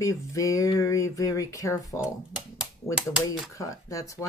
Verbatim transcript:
Be very, very careful with the way you cut. That's why